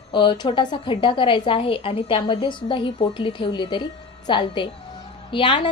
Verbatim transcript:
छोटासा खड्डा करायचा आहे आणि त्यामध्ये सुद्धा ही पोटली ठेवली तरी चालते. यानंतर